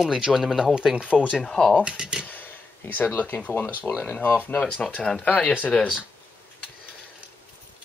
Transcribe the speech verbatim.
normally join them and the whole thing falls in half. He said looking for one that's falling in half. No, it's not tanned. Ah, yes it is.